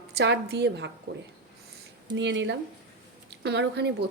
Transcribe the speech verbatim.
চার দিয়ে ভাগ করে নিয়ে নিলাম। আমার ওখানে